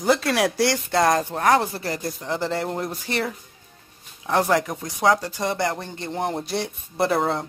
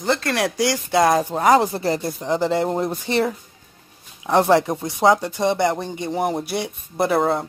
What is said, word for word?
looking at this, guys. Well, I was looking at this the other day when we was here. I was like, if we swap the tub out, we can get one with jets. But uh,